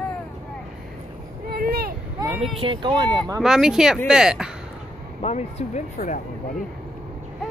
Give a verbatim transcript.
Mommy can't go on there. Mommy's Mommy can't big. fit. Mommy's too big for that one, buddy.